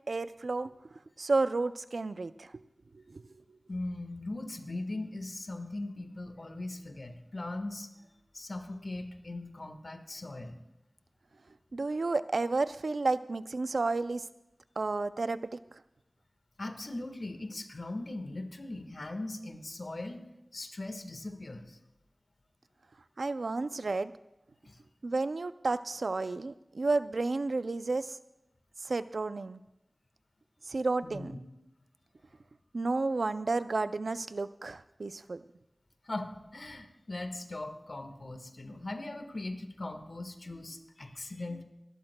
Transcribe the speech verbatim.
airflow so roots can breathe. Hmm, roots breathing is something people always forget. Plants suffocate in compact soil. Do you ever feel like mixing soil is uh, therapeutic? Absolutely, it's grounding. Literally, hands in soil, stress disappears. I once read when you touch soil, your brain releases serotonin. Serotonin. No wonder gardeners look peaceful. Let's talk compost. You know, have you ever created compost juice accident?